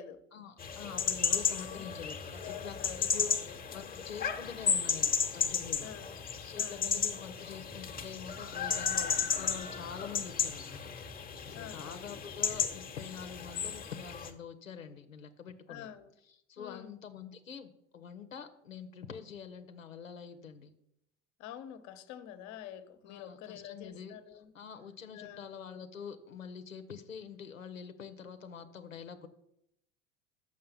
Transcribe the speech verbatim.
ఆ! ఆ! అప్పుడు ఎవరు సహకరించలేదు. ఇట్లా కంటిన్యూ వర్క్ చేసుకుంటూనే ఉన్నా నేను కంటిన్యూగా. ఆ! సో, ఆ! ఇట్లా కంటిన్యూ వర్క్ చేసుకుంటుంటే ఏమంటే ఫ్రీ టైమ్ వాళ్ళు చుట్టాలు చాలామంది వచ్చారనమాట. ఆ! దాదాపుగా ముప్పై నాలుగు మందో, ముప్పై ఆరు మందో వచ్చారండి. నేను లెక్క ఆ! పెట్టుకున్నా. సో, హ్మ్. అంతమందికి వంట నేను ప్రిపేర్ చేయాలంటే నా వల్ల ఎలా అయ్యిద్దండి? అవును. కష్టం గదా! ఎక్ ఆ! మీరొక్కరెలా కష్టం గది. చేస్తారు? ఆ! వచ్చిన ఆ! చుట్టాల వాళ్ళతో మళ్ళీ చేపిస్తే ఇంటి వాళ్ళెళ్ళిపోయిన తర్వాత మా అత్త ఒక డైలాగ్